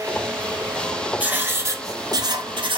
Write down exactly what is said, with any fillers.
(no speech)